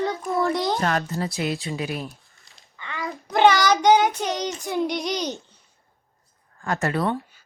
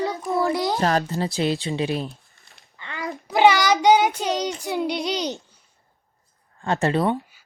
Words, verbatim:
ప్రార్థన చేయుచుండిరి ప్రార్థన చేయుచుండిరి అతడు